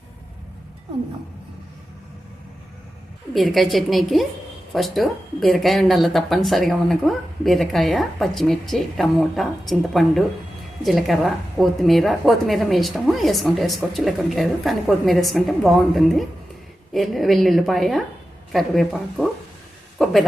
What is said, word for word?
అన్నం. బీరకాయ చట్నీకి ఫస్ట్ బీరకాయ ఉండాలి తప్పనిసరిగా మనకు. బీరకాయ, పచ్చిమిర్చి, టమోటా, చింతపండు, జీలకర్ర, కొత్తిమీర. కొత్తిమీర మీ ఇష్టము, వేసుకుంటే వేసుకోవచ్చు లేకుంటే లేదు, కానీ కొత్తిమీర వేసుకుంటే బాగుంటుంది. వెల్లుల్లిపాయ, కరివేపాకు, కొబ్బరి